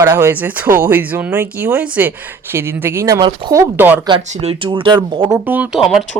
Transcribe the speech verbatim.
করা হয়েছে। তো ওই জন্যই কি হয়েছে, সেদিন থেকেই না আমার খুব দরকার ছিল ওই টুলটার, বড় টুল তো, আমার ছোট